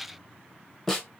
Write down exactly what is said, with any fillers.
(no speech)